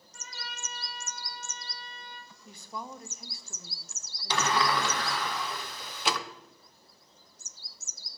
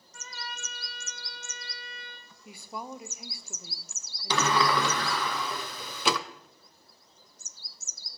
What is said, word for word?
He swallowed it hastily and